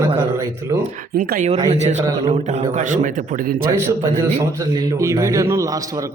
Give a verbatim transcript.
రైతులు ఇంకా ఎవరైనా చేసుకోవాలంటే అవకాశం అయితే పొడిగించారు. ఈ వీడియోను లాస్ట్ వరకు